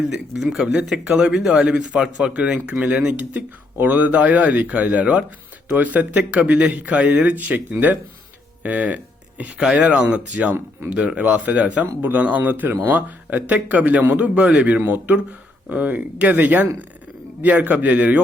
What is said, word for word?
Bizim kabile tek kalabildi. Hala biz farklı farklı renk kümelerine gittik. Orada da ayrı ayrı hikayeler var. Dolayısıyla tek kabile hikayeleri şeklinde e, hikayeler anlatacağımdır bahsedersem buradan anlatırım ama e, tek kabile modu böyle bir moddur. E, gezegen diğer kabileleri yok.